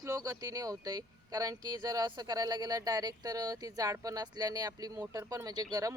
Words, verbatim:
slow गतीने होतंय, कारण की जर असं करायला गेलं डायरेक्ट तर ती जाड पण असल्याने आपली मोटर पण म्हणजे गरम